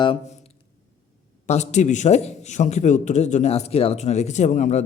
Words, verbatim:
পাঁচটি বিষয় সংক্ষেপে উত্তরের জন্য আজকের আলোচনা রেখেছি এবং আমরা